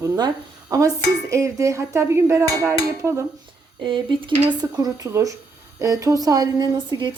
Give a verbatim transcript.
bunlar. Ama siz evde, hatta bir gün beraber yapalım. E, bitki nasıl kurutulur? E, toz haline nasıl getirir?